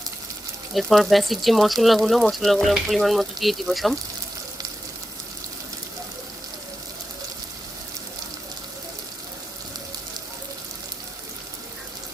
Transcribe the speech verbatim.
এরপর বেসিক যে মশলাগুলো মশলাগুলো পরিমাণ মতো দিয়ে দিব সব।